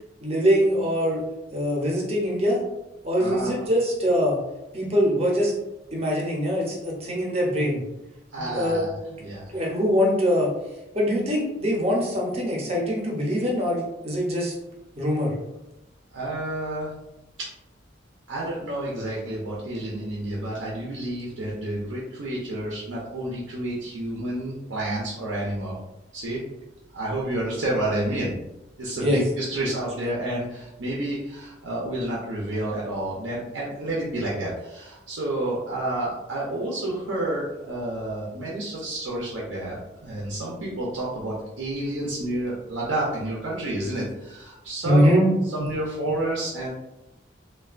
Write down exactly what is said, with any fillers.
living or uh, visiting India, or is it just uh, people who are just imagining? Yeah, it's a thing in their brain, uh, Uh, yeah. and who want. Uh, but do you think they want something exciting to believe in, or is it just rumor? Uh, I don't know exactly about alien in India, but I do believe that the great creatures not only create human, plants, or animal. See, I hope you understand what I mean. It's a big Yes. mysteries out there, and maybe uh, will not reveal at all. Then and let it be like that. So uh, I also heard uh, many such stories like that, and some people talk about aliens near Ladakh in your country, isn't it? Some Mm-hmm. some near forests and